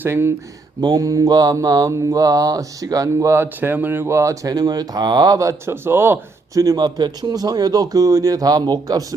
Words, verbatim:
생 몸과 마음과 시간과 재물과 재능을 다 바쳐서 주님 앞에 충성해도 그 은혜 다 못 갚습니다.